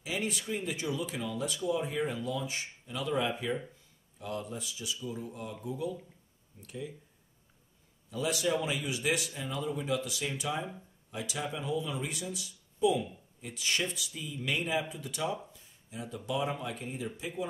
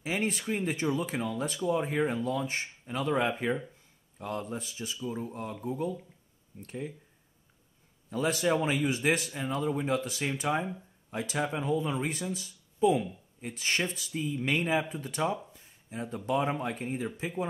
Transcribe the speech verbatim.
Any screen that you're looking on, let's go out here and launch another app here. Uh, let's just go to uh, Google. Okay. And let's say I want to use this and another window at the same time. I tap and hold on recents. Boom. It shifts the main app to the top. And at the bottom, I can either pick one